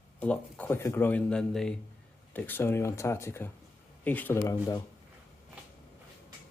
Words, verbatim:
a lot quicker growing than the Dicksonia antarctica. Each to their own though.